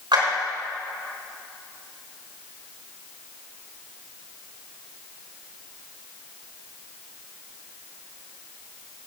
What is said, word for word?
(no speech)